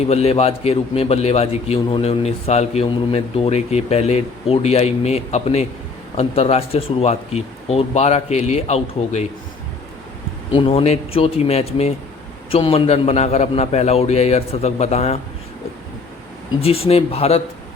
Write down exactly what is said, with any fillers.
बल्लेबाज के रूप में बल्लेबाजी की। उन्होंने उन्नीस साल की उम्र में दौरे के पहले ओडीआई में अपने अंतर्राष्ट्रीय शुरुआत की और बारह के लिए आउट हो गए। उन्होंने चौथी मैच में चौवन रन बनाकर अपना पहला ओडीआई अर्धशतक बताया, जिसने भारत